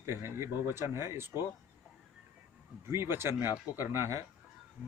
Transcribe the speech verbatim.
हैं, ये बहुवचन है, इसको द्विवचन में आपको करना है।